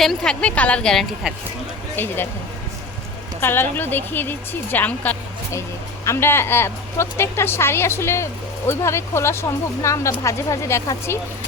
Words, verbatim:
Same থাকবে, colour guarantee থাকবে। এই যে দেখেন কালারগুলো দেখিয়ে দিচ্ছি, জাম কালার। এই যে আমরা প্রত্যেকটা শাড়ি আসলে ওইভাবে খোলা সম্ভব না, আমরা ভাজে ভাজে দেখাচ্ছি।